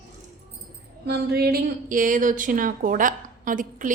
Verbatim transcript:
మన రీడింగ్ ఏదొచ్చినా కూడా అది క్లియర్